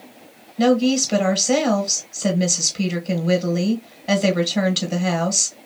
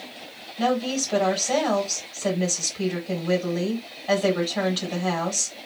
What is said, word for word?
"No geese but ourselves," said Missus Peterkin wittily, as they returned to the house.